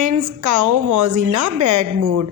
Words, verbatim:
Friend's cow was in a bad mood.